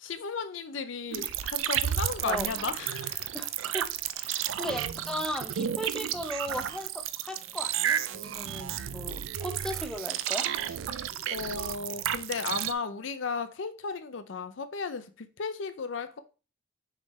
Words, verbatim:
시부모님들이 한테 혼나는 거 아니야 나? 근데 약간 디폴식으로 해서 할 거 아니야? 아니면 뭐 코스식으로 할 거야? 어 근데 아마 우리가 케이터링도 다 섭외해야 돼서 뷔페식으로 할 것